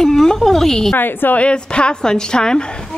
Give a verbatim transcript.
Moly. All right, so it's past lunchtime.